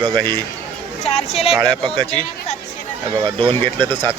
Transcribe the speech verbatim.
बघा ही काळ्या पक्काची बघा दोन घेतलं तर सातशे